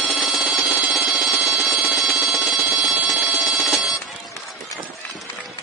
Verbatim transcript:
(no speech)